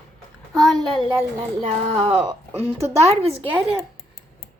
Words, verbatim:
Oh la la la la. انتوا الظاهر مش قادر